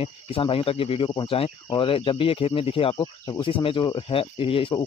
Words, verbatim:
किसान भाइयों तक ये वीडियो को पहुंचाएं और जब भी ये खेत में दिखे आपको तब उसी समय जो है ये इसको